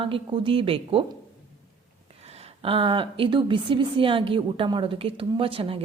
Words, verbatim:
ಹಾಗೆ ಕುದಿಬೇಕು. ಇದು ಬಿಸಿ ಬಿಸಿಯಾಗಿ ಊಟ ಮಾಡೋದಕ್ಕೆ ತುಂಬ ಚೆನ್ನಾಗಿ